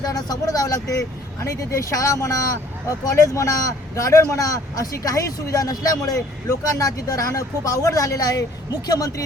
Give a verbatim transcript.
त्यांना समोर जावं लागते आणि तिथे शाळा म्हणा, कॉलेज म्हणा, गार्डन म्हणा अशी काही सुविधा नसल्यामुळे लोकांना तिथं राहणं खूप अवघड झालेलं आहे. मुख्यमंत्री